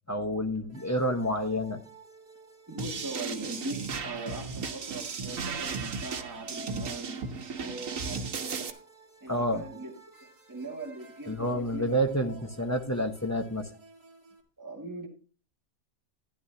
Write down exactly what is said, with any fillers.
أو الإيرا المعينة. بص هو التدريب على أحسن فترة اه اللي هو اللي اللي هو من بداية التسعينات للألفينات مثلا.